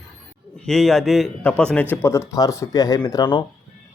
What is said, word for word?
ही यादी तपासण्याची पद्धत फार सोपी आहे मित्रांनो.